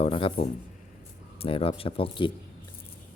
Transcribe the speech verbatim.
นะครับผมในรอบเฉพาะกิจ